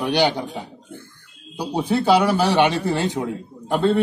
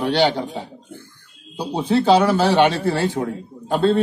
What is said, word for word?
हो जाया करता है। तो उसी कारण मैंने राजनीति नहीं छोड़ी। अभी भी